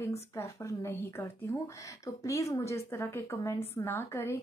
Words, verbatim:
Rings prefer नहीं करती हूँ। तो प्लीज़ मुझे इस तरह के कमेंट्स ना करें